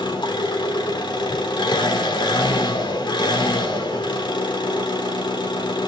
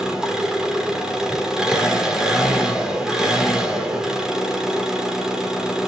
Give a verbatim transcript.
(no speech)